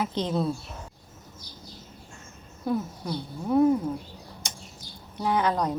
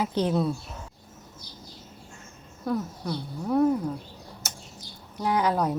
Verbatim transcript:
น่ากินน่าอร่อย